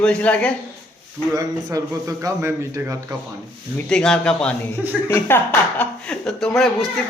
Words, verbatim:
বলছিল আগে তুরাঙ্গি সর্বত কা মে মিঠে ঘাট কা পানি মিঠে ঘাট কা পানি তো তোমরা বুঝতে